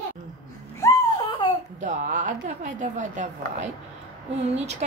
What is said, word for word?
Да, давай, давай, давай. Умничка.